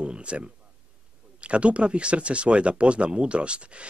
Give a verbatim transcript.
suncem. Kad upravih srce svoje da pozna mudrost